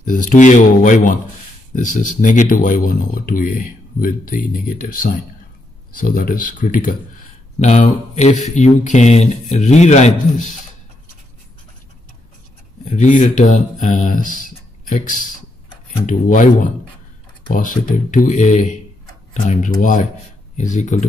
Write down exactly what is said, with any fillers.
This is two a over y one. This is negative y one over two a with the negative sign. So that is critical. Now, if you can rewrite this, re-return as x into y one, positive two a times y is equal to